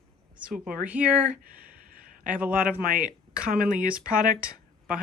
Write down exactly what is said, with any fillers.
Swoop over here. I have a lot of my commonly used product